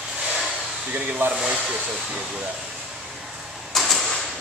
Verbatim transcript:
You're going to get a lot of moisture associated with that.